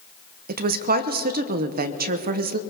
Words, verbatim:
It was quite a suitable adventure for his